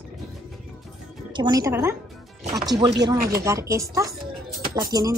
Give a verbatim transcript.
Qué bonita, ¿verdad? Aquí volvieron a llegar estas. La tienen